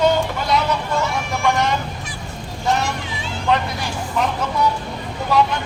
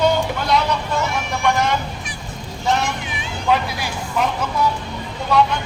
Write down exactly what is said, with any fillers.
Malawak po ang labanan ng party list. Para po tumakan